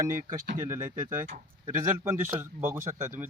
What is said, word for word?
आणि कष्ट केलेलं आहे त्याचा रिझल्ट पण दिसतो, बघू शकता तुम्ही.